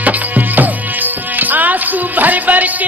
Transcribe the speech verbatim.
आंसू भर भर के